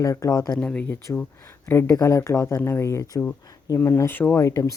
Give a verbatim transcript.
Colour cloth అన్న వేయచ్చు, red colour cloth అన్న వేయచ్చు. ఏమన్నా షో ఐటమ్స్